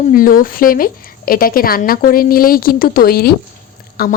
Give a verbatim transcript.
লো ফ্লেমে এটাকে রান্না করে নিলেই কিন্তু তৈরি।